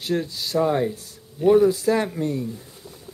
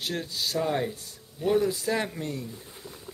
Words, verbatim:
sides. What does that mean?